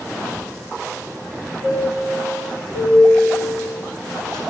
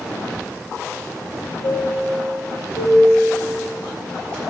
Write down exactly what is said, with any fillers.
(no speech)